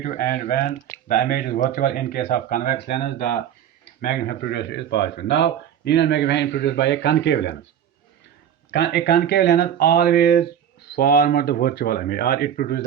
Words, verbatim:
and when the image is vertical. In case of convex lens, the magnification produced is positive. Now, linear magnification produced by a concave lens. Con a concave lens always forms the virtual image, or it produces